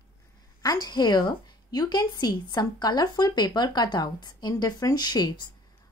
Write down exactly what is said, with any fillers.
And here you can see some colorful paper cutouts in different shapes.